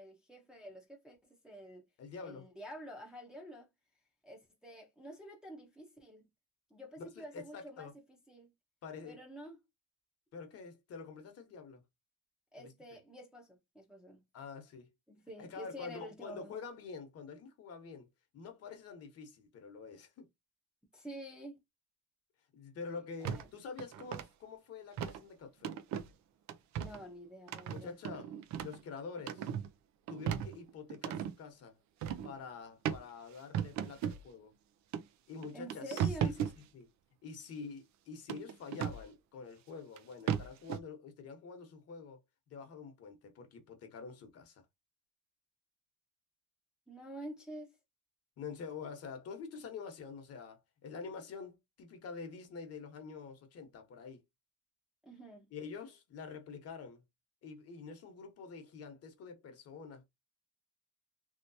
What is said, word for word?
el jefe de los jefes es el... El diablo. El diablo, ajá, el diablo. Este, no se ve tan difícil. Yo pensé no sé, que iba a ser exacto. mucho más difícil, Parece... pero no. ¿Pero qué? ¿Te lo completaste el diablo? Este, mi esposo, mi esposo. Ah, sí. Sí, es que, a ver, cuando, cuando juegan bien, cuando alguien juega bien, no parece tan difícil, pero lo es. Sí. Pero lo que... ¿Tú sabías cómo, cómo fue la creación de Cuphead? No, ni idea. No, Muchacha, los creadores tuvieron que hipotecar su casa para, para darle plata al juego. Y muchachas, sí, sí, sí, sí. Y si, y si ellos fallaban con el juego, bueno, estarán jugando, estarían jugando su juego debajo de un puente porque hipotecaron su casa. No manches. No, o sea, ¿tú has visto esa animación? O sea, es la animación típica de Disney de los años ochenta, por ahí. Uh-huh. Y ellos la replicaron. Y, y no es un grupo de gigantesco de personas.